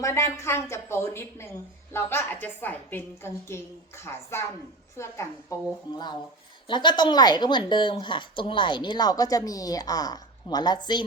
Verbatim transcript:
มาด้านข้างจะโปนิดนึงเราก็อาจจะใส่เป็นกางเกงขาสั้นเพื่อกันโปของเราแล้วก็ตรงไหล่ก็เหมือนเดิมค่ะตรงไหล่นี่เราก็จะมีอ่าหัวลัดซิ่ม